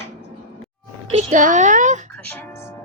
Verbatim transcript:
Bir dakika.